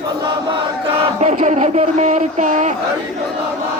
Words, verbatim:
বর্ষার ভাইদের মার্কা